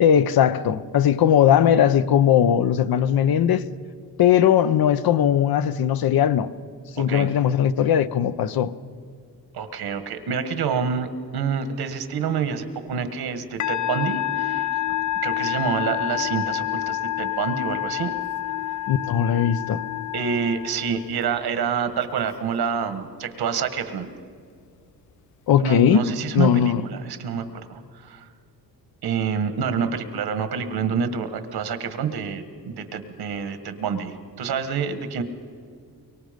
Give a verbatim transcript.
Exacto, así como Dahmer, así como los hermanos Menéndez, pero no es como un asesino serial, no. Ok, Simplemente te muestran la historia de cómo pasó. ok, ok. Mira que yo mm, mm, de ese estilo me vi hace poco una que es de Ted Bundy. Creo que se llamaba la- Las cintas ocultas de Ted Bundy o algo así. No lo he visto. Eh, sí, y era, era tal cual, era como la que actúa Zac Efron. Ok, No, no sé si es una no, no. película, es que no me acuerdo. Eh, no, era una película, era una película en donde tú actúas Zac Efron de, de, Ted, de- de Ted Bundy. ¿Tú sabes de, de quién?